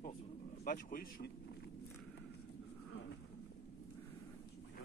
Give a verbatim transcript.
Bate com isso?